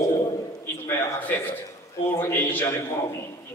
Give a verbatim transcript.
It may affect all Asian economy